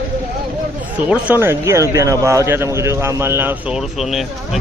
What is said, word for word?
સોળસો ને અગિયાર રૂપિયાનો ભાવ છે. તમે જો આ માલના સોળસો ને